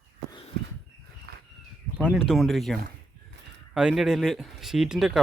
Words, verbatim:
പണിയെടുത്തുകൊണ്ടിരിക്കുകയാണ്. അതിൻ്റെ ഇടയിൽ ഷീറ്റിൻ്റെ